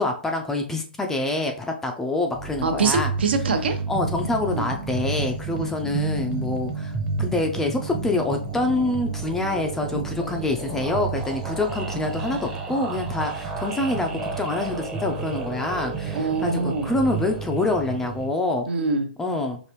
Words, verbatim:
아빠랑 거의 비슷하게 받았다고 막 그러는 아, 거야. 비슷, 비슷하게? 어, 정상으로 나왔대. 그러고서는 뭐 근데 이렇게 속속들이 어떤 분야에서 좀 부족한 게 있으세요? 그랬더니 부족한 분야도 하나도 없고 그냥 다 정상이라고 걱정 안 하셔도 된다고 그러는 거야. 어. 그래가지고 그러면 왜 이렇게 오래 걸렸냐고. 음. 어.